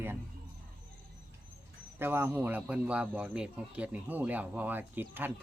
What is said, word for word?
เรียนแต่ว่าหู้แล้วเพิ่นว่าบอกเด็กหกเจ็ดนี่หู้แล้วเพราะว่าจิตท่าน